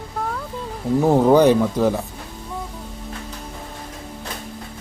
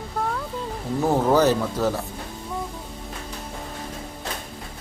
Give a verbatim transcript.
മുന്നൂറ് രൂപയായി മത്തി വില.